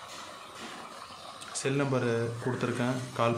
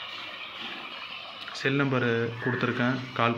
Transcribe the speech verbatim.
cell number கொடுத்துருக்கேன், கால்